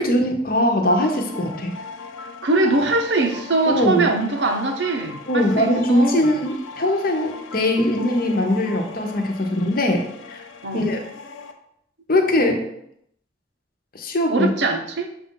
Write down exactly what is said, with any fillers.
들으니까 나 할 수 있을 것 같아. 그래, 너 할 수 있어. 처음에 어. 엄두가 안 나지? 어, 할 수 나는 있어. 김치는 평생 내 인생이 만들 일 없다고 생각했었는데 어. 이게 왜 이렇게 쉬워 보여? 어렵지 않지?